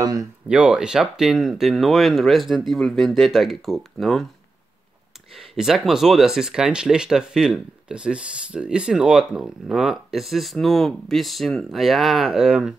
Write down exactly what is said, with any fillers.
Ähm, ja, ich habe den, den neuen Resident Evil Vendetta geguckt, ne? Ich sag mal so, das ist kein schlechter Film. Das ist, ist in Ordnung, ne? Es ist nur ein bisschen, naja, ähm,